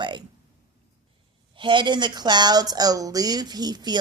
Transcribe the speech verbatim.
way. Head in the clouds aloof, he feels